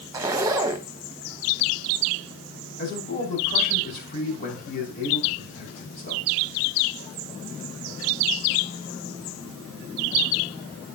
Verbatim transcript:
As a rule, the Prussian is freed when he is able to protect himself.